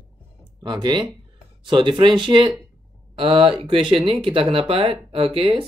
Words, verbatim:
Oke. Okay. So differentiate uh, equation ni kita akan dapat, okay,